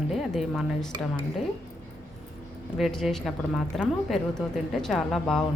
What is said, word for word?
అండి, అది మన ఇష్టం అండి. వేడి చేసినప్పుడు మాత్రము పెరుగుతో తింటే చాలా బాగుంటుంది.